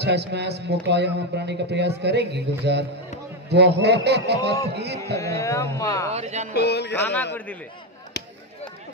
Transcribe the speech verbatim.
छाछ मौका यहाँ बनाने का प्रयास करेंगे गुलजार। बहुत ही तगड़ा